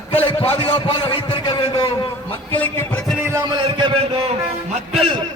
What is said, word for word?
மக்களை பாதுகாப்பாக வைத்திருக்க வேண்டும், மக்களுக்கு பிரச்சனை இல்லாமல் இருக்க வேண்டும். மக்கள்